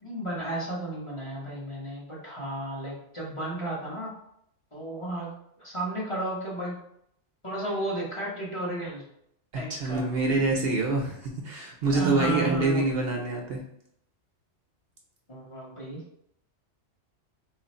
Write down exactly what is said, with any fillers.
नहीं बना, ऐसा तो नहीं बनाया भाई मैंने, बट हाँ लाइक जब बन रहा था ना, तो वहाँ सामने खड़ा होके भाई थोड़ा सा वो देखा है, ट्यूटोरियल टाइप अच्छा, का। मेरे जैसे ही हो। मुझे हाँ तो भाई अंडे भी हाँ नहीं बनाने आते। हाँ, भाई